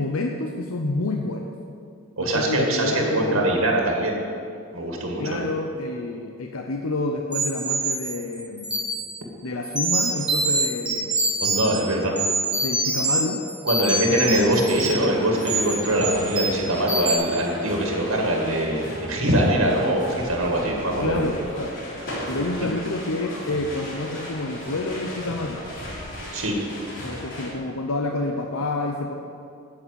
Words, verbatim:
momentos que son muy buenos. O Sasuke, Sasuke contra Deidara también. Me gustó mucho. Claro, el, el capítulo después de la muerte de, de la Suma, el profe de... Con todas, es verdad. De Shikamaru. Cuando le meten en el bosque y se lo el bosque que controla la familia de Shikamaru al, al tío que se lo carga, el de Hizan era, ¿no? Hizan o algo así. Claro. Pero hay un capítulo que es eh, cuando no está como en el suelo y no está mal. Sí. Como cuando habla con el papá y se...